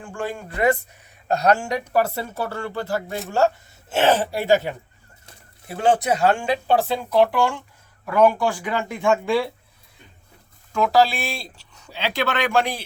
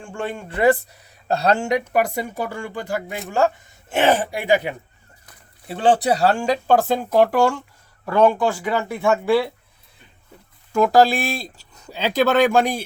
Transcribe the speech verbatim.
Blowing dress hundred percent কটনের উপরে থাকবে এগুলা। এই দেখেন এগুলো হচ্ছে হান্ড্রেড পার্সেন্ট কটন, রং কস গ্যারান্টি থাকবে, টোটালি একেবারে মানে